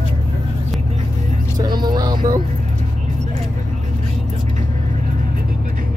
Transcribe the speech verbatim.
Turn them around, bro.